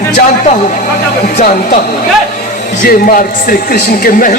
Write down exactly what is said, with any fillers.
जानता हूँ जानता हूँ ये मार्ग श्री कृष्ण के महल